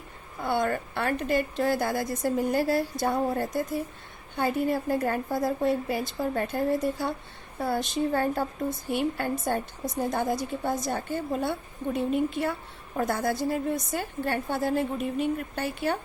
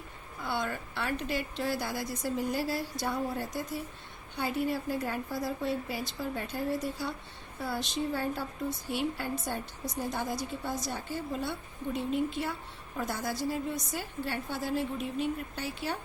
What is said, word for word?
और aunt date जो है दादाजी से मिलने गए जहाँ वो रहते थे। हाइडी ने अपने ग्रैंडफादर को एक बेंच पर बैठे हुए देखा। She went up to him and set, उसने दादाजी के पास जाके बोला गुड इवनिंग किया और दादाजी ने भी उससे ग्रैंडफादर ने गुड इवनिंग रिप्लाई किया।